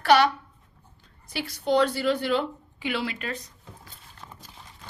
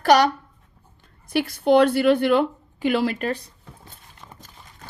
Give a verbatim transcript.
का six four zero zero kilometres.